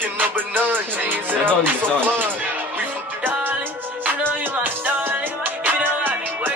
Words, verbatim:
Number nine jeans and I be so fun.